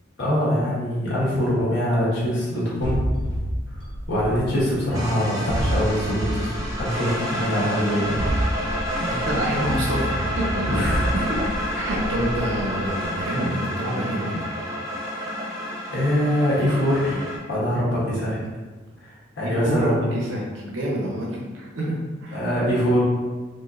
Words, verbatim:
اه يعني ألف وأربعمية على تشيس دوت كوم. وعلى ليه تشيس بصراحة ما بفتحش أوي الزلوتس، ألف وأربعمية على حاجة زي كده. انت لعيب مصر. طب انت لو كان مكانك كنت بتلعب انهي واحدة؟ آه اي فور، بعدها ربك يسهل. اي يعني مثلا فور ربك يسهل، جامد عامة. آه اي فور،